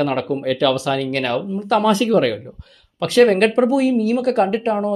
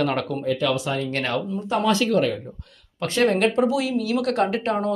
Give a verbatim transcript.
നടക്കും, ഏറ്റവും അവസാനം ഇങ്ങനെ ആവും, നമ്മൾ തമാശയ്ക്ക് പറയുമല്ലോ. പക്ഷേ വെങ്കട്ട് പ്രഭു ഈ മീമൊക്കെ കണ്ടിട്ടാണോ